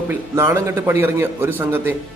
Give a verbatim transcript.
നാണം കെട്ട് പടിയിറങ്ങിയ ഒരു സംഘത്തെ